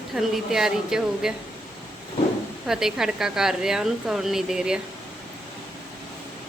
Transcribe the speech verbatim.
ਉੱਠਣ ਦੀ ਤਿਆਰੀ 'ਚ ਹੋ ਗਿਆ। ਫਤਿਹ ਖੜਕਾ ਕਰ ਰਿਹਾ, ਉਹਨੂੰ ਸੌਣ ਨਹੀਂ ਦੇ ਰਿਹਾ।